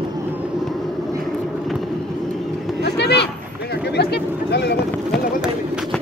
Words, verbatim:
¡Vas, Kevin! Venga, Kevin. ¡Vas, Kevin! Dale la vuelta, dale la vuelta.